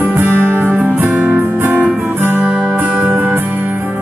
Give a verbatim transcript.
(no speech)